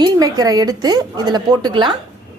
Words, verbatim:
Meal மேக்கரை எடுத்து இதில் போட்டுக்கலாம்.